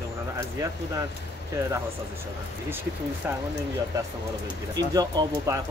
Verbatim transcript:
بودن و اذیت بودن که رهاسازی شدن. هیچ کی تو این سرما نمیاد دست ما رو بگیره. اینجا آب و برق